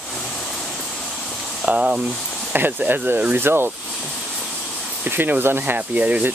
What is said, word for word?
Um, as, as a result, Katrina was unhappy. I